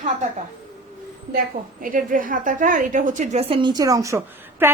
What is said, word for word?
হাতাটা দেখো, এটা হাতাটা আর এটা হচ্ছে ড্রেসের নিচের অংশ।